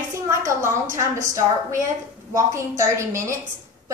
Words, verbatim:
It seemed like a long time to start with, walking thirty minutes.